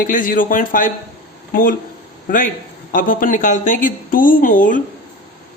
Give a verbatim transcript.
निकले zero point five mole, right. अब अपन निकालते हैं कि टू मोल